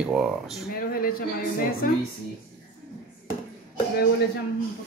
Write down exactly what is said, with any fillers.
Primero se le echa mayonesa. Luego le echamos un poquito